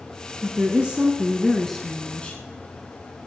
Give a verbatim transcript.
But there is something very strange.